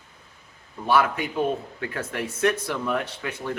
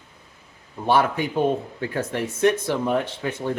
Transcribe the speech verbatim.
A lot of people, because they sit so much, especially